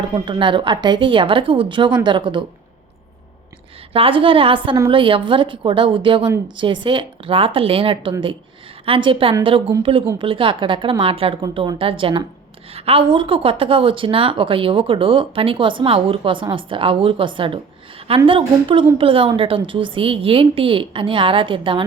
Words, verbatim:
ఆడుకుంటున్నారు. అట్టయితే ఎవరికి ఉద్యోగం దొరకదు. రాజుగారి ఆస్థానంలో ఎవ్వరికి కూడా ఉద్యోగం చేసే రాత లేనట్టుంది అని చెప్పి అందరూ గుంపులు గుంపులుగా అక్కడక్కడ మాట్లాడుకుంటూ ఉంటారు జనం. ఆ ఊరికి కొత్తగా వచ్చిన ఒక యువకుడు పని కోసం ఆ ఊరి కోసం వస్తా ఆ ఊరికి వస్తాడు. అందరూ గుంపులు గుంపులుగా ఉండటం చూసి ఏంటి అని ఆరా తీద్దామని